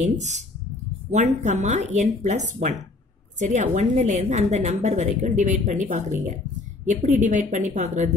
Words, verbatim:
range one comma n plus one. சரியா? one ல இருந்து அந்த நம்பர் வரைக்கும் டிவைட் பண்ணி பார்க்கறீங்க. எப்படி டிவைட் பண்ணி பார்க்கிறது?